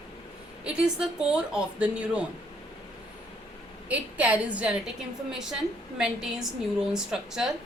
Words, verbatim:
It is the core of the neuron. It carries genetic information, maintains neuron structure,